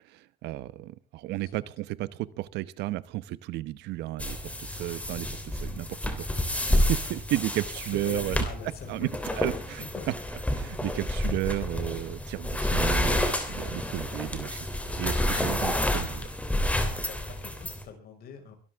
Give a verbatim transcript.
Heu, alors on n'est pas trop on fait pas trop de portails et cetera, mais après on fait tous les bidules, hein, les portefeuilles, enfin les portefeuilles, n'importe quoi. Les décapsuleurs, heu, Ah bah ça en métal, décapsuleurs, heu, tire-bouchons, donc heu, des des machins et D'accord. Et ça t'a pas demandé un